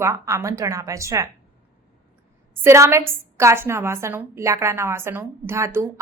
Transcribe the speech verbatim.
આમંત્રણ આપે છે. સિરામિક્સ, કાચના વાસણો, લાકડાના વાસણો, ધાતુ